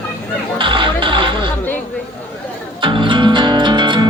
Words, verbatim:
দেখবে।